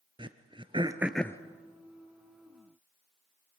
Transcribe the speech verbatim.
(no speech)